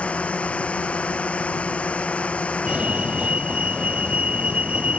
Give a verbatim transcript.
(no speech)